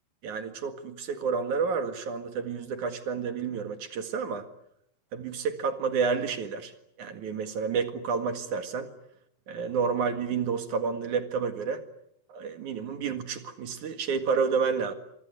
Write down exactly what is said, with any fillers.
Yani çok yüksek oranları vardır. Şu anda tabii yüzde kaç ben de bilmiyorum açıkçası ama tabii yüksek katma değerli şeyler. Yani bir mesela MacBook almak istersen e, normal bir Windows tabanlı laptopa göre e, minimum bir buçuk misli şey para ödemen lazım.